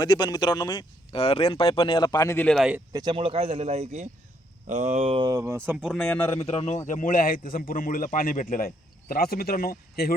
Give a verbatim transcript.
मध्ये पण मित्रांनो मी रेन पाईपाने याला पाणी दिलेलं आहे, त्याच्यामुळं काय झालेलं आहे की संपूर्ण येणारं मित्रांनो ज्या मुळे आहेत ते संपूर्ण मुळीला पाणी भेटलेलं आहे. तर असं मित्रांनो हे